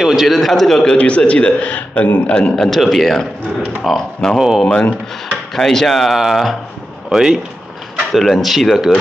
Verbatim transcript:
我觉得他这个格局设计的很很很特别啊。好，然后我们看一下，喂，这冷气的格局。